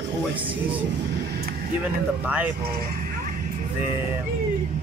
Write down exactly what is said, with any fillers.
always teach you. Even in the Bible, the